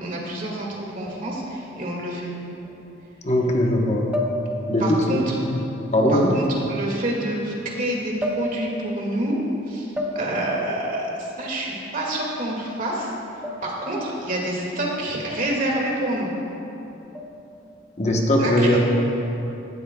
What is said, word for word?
On a plusieurs entrepôts en France et on le fait. Ok, je vois. Par contre, Pardon par contre, le fait de créer des produits pour nous, euh, ça, je suis pas sûre qu'on le fasse. Par contre, il y a des stocks réservés pour nous. Des stocks La cré- réservés.